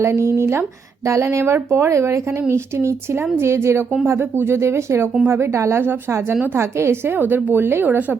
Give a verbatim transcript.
ডালা নিয়ে নিলাম। ডালা নেওয়ার পর এবার এখানে মিষ্টি নিচ্ছিলাম। যে যেরকমভাবে পুজো দেবে সেরকমভাবে ডালা সব সাজানো থাকে, এসে ওদের বললেই ওরা সব